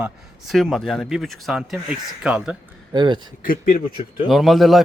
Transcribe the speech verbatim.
Sığmadı yani bir buçuk santim eksik kaldı. Evet. kırk bir buçuktu. Normalde Life